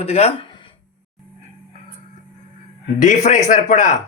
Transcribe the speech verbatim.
కొద్దిగా deep fry సరిపడా